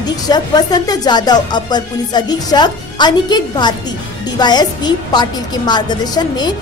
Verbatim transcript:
अधीक्षक वसंत जाधव, अपर पुलिस अधीक्षक अनिकेत भारती, डीवाईएसपी पाटिल के मार्गदर्शन में